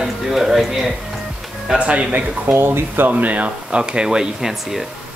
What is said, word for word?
You do it right here. That's how you make a quality thumbnail. Okay, wait, you can't see it.